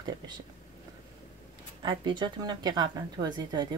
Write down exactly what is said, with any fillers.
بشه. ادویجاتمون هم که قبلا توضیح داده